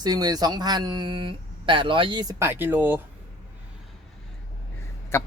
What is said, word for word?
สี่หมื่นสองพันแปดร้อยยี่สิบแปดกิโลกับ